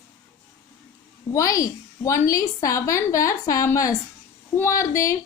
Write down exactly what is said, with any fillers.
Why? Only seven were famous. Who are they?